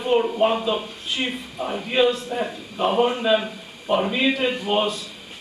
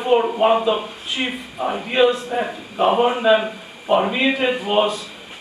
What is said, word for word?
Therefore, one of the chief ideas that governed and permeated was